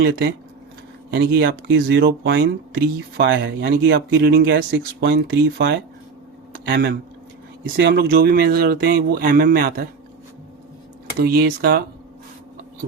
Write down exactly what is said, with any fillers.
लेते हैं, यानी कि आपकी ज़ीरो पॉइंट थ्री फाइव है, यानी कि आपकी रीडिंग क्या है six point three five M M. इससे हम लोग जो भी मेजर करते हैं वो एम एम में आता है। तो ये इसका